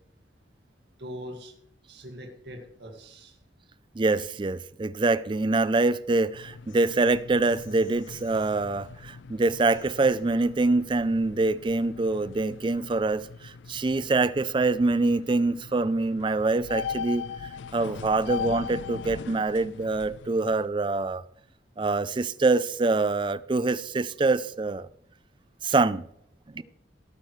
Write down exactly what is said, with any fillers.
those selected us. Yes, yes, exactly. In our lives, they they selected us. They did. Uh, they sacrificed many things, and they came to. They came for us. She sacrificed many things for me. My wife actually, her father wanted to get married uh, to her uh, uh, sister's uh, to his sister's uh, son.